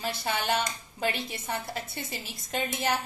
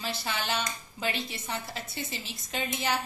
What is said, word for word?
मसाला बड़ी के साथ अच्छे से मिक्स कर लिया है।